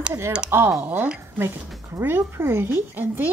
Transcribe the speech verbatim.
At it all, make it look real pretty, and then